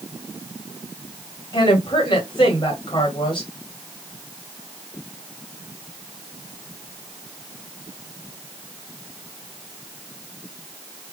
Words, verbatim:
An impertinent thing that card was.